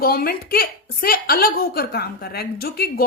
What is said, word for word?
government के से अलग होकर काम कर रहा है, जो कि